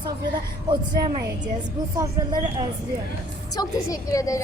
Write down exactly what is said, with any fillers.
Sofrada oturamayacağız. Bu sofraları özlüyoruz. Çok teşekkür ederim.